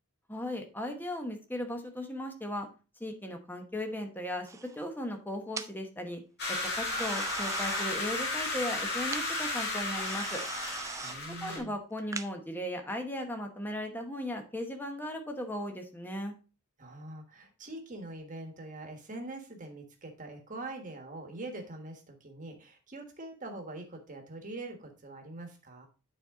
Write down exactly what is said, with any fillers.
はい、アイデアを見つける場所としましては、地域の環境イベントや市区町村の広報誌でしたり、エコ活動を紹介するウェブサイトや エスエヌエス が参考になります。う社会のーん。学校にも事例やアイデアがまとめられた本や掲示板があることが多いですね。ああ、地域のイベントや エスエヌエス で見つけたエコアイデアを家で試すときに気をつけた方がいいことや取り入れるコツはありますか？